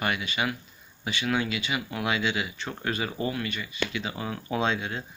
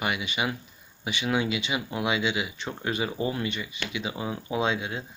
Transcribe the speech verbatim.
paylaşan, başından geçen olayları, çok özel olmayacak şekilde olan olayları